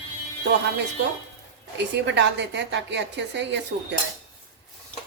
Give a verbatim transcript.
तो हम इसको इसी में डाल देते हैं ताकि अच्छे से ये सूख जाए।